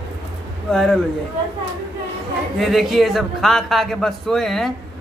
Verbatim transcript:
Viral हो जाए। ये देखिए सब खा खा के बस सोए हैं।